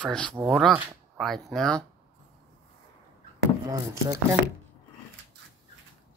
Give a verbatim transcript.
fresh water right now. One second.